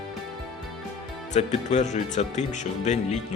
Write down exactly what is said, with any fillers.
Це підтверджується тим, що в день літнього